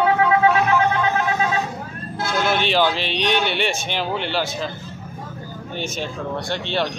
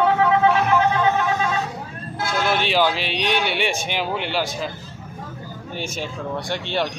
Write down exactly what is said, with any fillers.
चलो जी आ गए, ये ले ले अच्छे हैं, वो ले ला अच्छा है। ये चेक करो ऐसा किया।